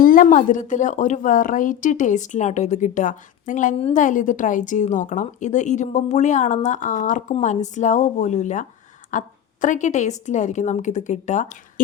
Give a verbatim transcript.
നല്ല മധുരത്തിൽ ഒരു വെറൈറ്റി ടേസ്റ്റിലാട്ടോ ഇത് കിട്ടുക. നിങ്ങൾ എന്തായാലും ഇത് ട്രൈ ചെയ്ത് നോക്കണം. ഇത് ഇരുമ്പൻ പുളിയാണെന്ന് ആർക്കും മനസ്സിലാവുക പോലുമില്ല. അത്രയ്ക്ക് ടേസ്റ്റിലായിരിക്കും നമുക്കിത് കിട്ടുക.